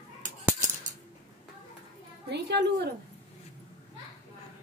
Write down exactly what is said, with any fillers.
नहीं चालू हो रहा।